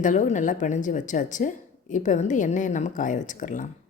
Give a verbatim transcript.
இந்தளவுக்கு நல்லா பிணைஞ்சி வச்சாச்சு. இப்போ வந்து எண்ணெயை நம்ம காய வச்சுக்கிடலாம்.